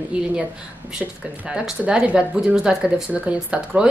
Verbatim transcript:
или нет, напишите в комментариях. Так что да, ребят, будем ждать, когда все наконец-то откроется.